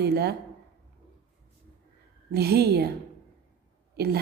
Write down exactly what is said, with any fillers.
اللي هي